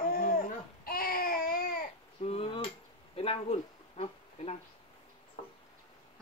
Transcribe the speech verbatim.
นะอืมไปนั่งคุณเอาไปนั่ง